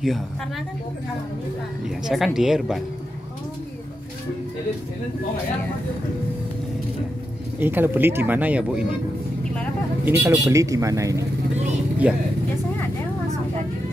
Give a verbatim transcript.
Iya. Karena kan alami Pak. Iya, saya kan di herbal. Oh gitu. Ya. Ini kalau beli di mana ya Bu ini Bu? Di mana Pak? Ini kalau beli di mana ini? Beli? Iya. Biasanya ada yang langsung jadi.